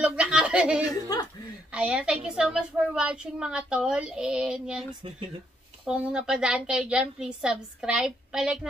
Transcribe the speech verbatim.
Log na kami. Ayan, thank you so much for watching mga tol. And yan, kung napadaan kayo dyan, please subscribe. Palike na